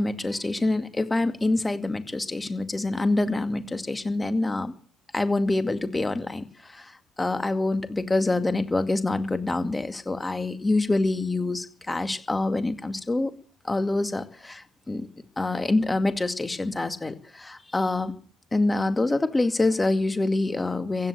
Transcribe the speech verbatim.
metro station, and if I'm inside the metro station, which is an underground metro station, then uh, I won't be able to pay online. uh, I won't, because uh, the network is not good down there. So I usually use cash uh, when it comes to all those uh, n- uh, in, uh, metro stations as well. Um, and uh, those are the places uh, usually uh, where